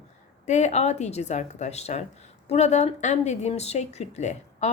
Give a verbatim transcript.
D A diyeceğiz arkadaşlar. Buradan M dediğimiz şey kütle. A